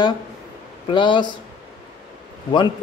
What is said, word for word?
plus one